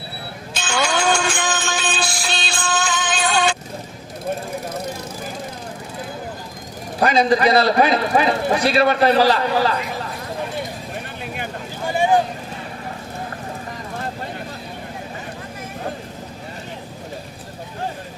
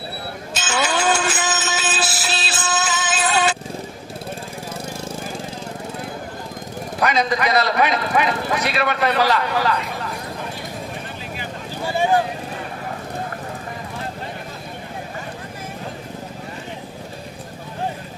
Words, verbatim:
fine అందరు జనాలు fine fine శీఘ్రం పడతాయి మళ్ళా